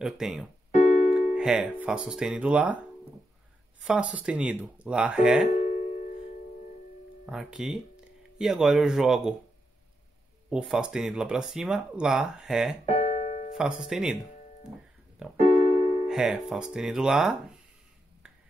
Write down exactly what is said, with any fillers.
eu tenho Ré, Fá sustenido, Lá, Fá sustenido, Lá, Ré, aqui, e agora eu jogo o Fá sustenido lá para cima, Lá, Ré, Fá sustenido. Então, Ré, Fá sustenido, Lá,